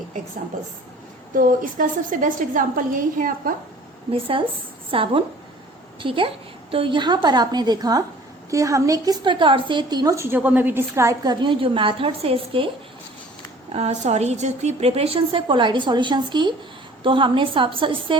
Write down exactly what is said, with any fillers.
Examples. तो इसका सबसे बेस्ट एग्जाम्पल यही है आपका मिसल्स साबुन, ठीक है। तो यहाँ पर आपने देखा कि हमने किस प्रकार से तीनों चीज़ों को मैं भी डिस्क्राइब कर रही हूँ, जो मैथड्स है इसके, सॉरी जिसकी प्रिपरेशन है कोलाइडी सॉल्यूशंस की। तो हमने सब इससे